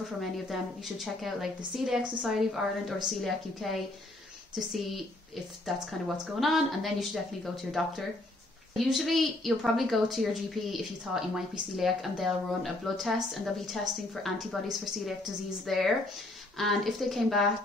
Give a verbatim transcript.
from any of them, you should check out like the Celiac Society of Ireland or Celiac U K to see if that's kind of what's going on, and then you should definitely go to your doctor. Usually you'll probably go to your G P if you thought you might be celiac, and they'll run a blood test and they'll be testing for antibodies for celiac disease there, and if they came back